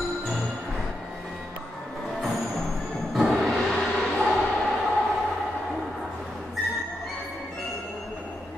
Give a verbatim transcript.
(no speech)